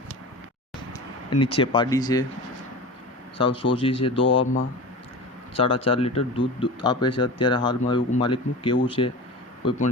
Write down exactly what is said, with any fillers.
નીચે પાડી છે, સાવ સોજી છે, દો માં સાડા ચાર લીટર દૂધ આપે છે અત્યારે હાલમાં એવું માલિકનું કેવું છે. કોઈ પણ